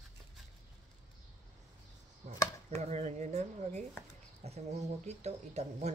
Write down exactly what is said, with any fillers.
Vamos a explorar en el agua aquí. Hacemos un huequito y también, bueno,